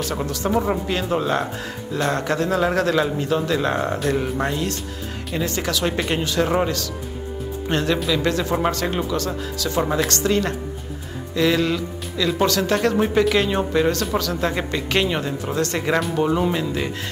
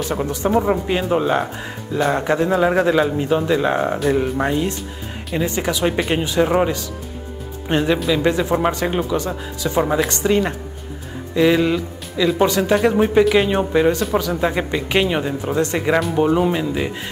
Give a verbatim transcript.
O sea, cuando estamos rompiendo la, la cadena larga del almidón de la, del maíz, en este caso hay pequeños errores. En, de, en vez de formarse glucosa, se forma dextrina. El, el porcentaje es muy pequeño, pero ese porcentaje pequeño dentro de ese gran volumen de